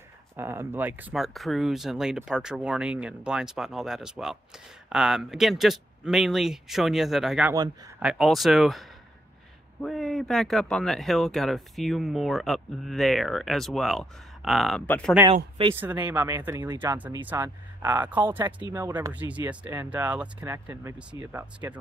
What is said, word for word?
um, like smart cruise and lane departure warning and blind spot and all that as well. Um, again, just mainly showing you that I got one. I also, way back up on that hill, got a few more up there as well. Um, but for now, face to the name, I'm Anthony Lee Johnson Nissan. Uh, call, text, email, whatever's easiest, and uh, let's connect and maybe see about scheduling.